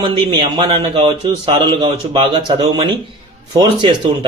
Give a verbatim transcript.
మంది మీ అమ్మ నాన్న కావచ్చు, సారలు కావచ్చు బాగా చదవమని ఫోర్స్ చేస్తూ ఉంటారు.